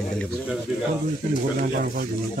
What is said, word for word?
Gracias.